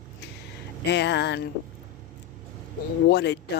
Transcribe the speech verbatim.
And what it does